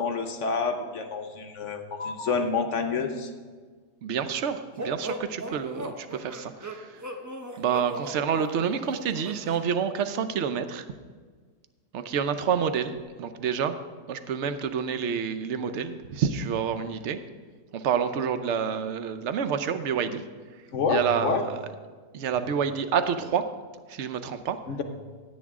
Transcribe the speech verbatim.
dans le sable ou bien dans une, dans une zone montagneuse? Bien sûr, bien sûr que tu peux le, tu peux faire ça. Bah, concernant l'autonomie, comme je t'ai dit, c'est environ quatre cents kilomètres. Donc il y en a trois modèles. Donc déjà, moi, je peux même te donner les, les modèles si tu veux avoir une idée. En parlant toujours de la, de la même voiture, B Y D. Ouais, il y a la, ouais. il y a la B Y D Atto trois, si je ne me trompe pas.